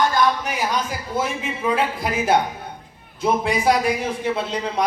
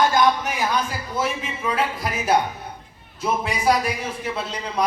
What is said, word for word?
आज आपने यहाँ से कोई भी प्रोडक्ट खरीदा, जो पैसा देंगे उसके बदले में